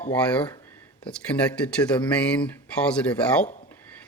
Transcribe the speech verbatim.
wire that's connected to the main positive out.